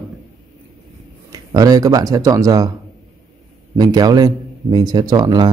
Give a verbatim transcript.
Ở đây các bạn sẽ chọn giờ, mình kéo lên, mình sẽ chọn là